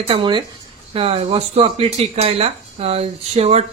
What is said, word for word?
त्यामुळे वस्तू आपली टिकायला शेवट